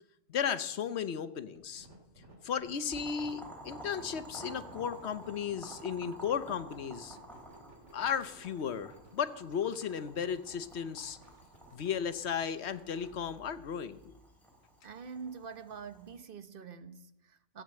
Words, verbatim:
There are so many openings. For E C, internships in a core companies in, in core companies are fewer, but roles in embedded systems, V L S I, and telecom are growing. And what about B C A students?